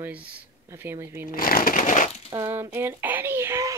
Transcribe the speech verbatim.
My family's being weird. Um, and anyhow.